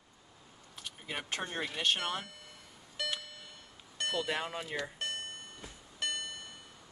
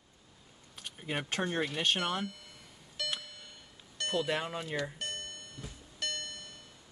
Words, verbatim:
you're going to turn your ignition on, pull down on your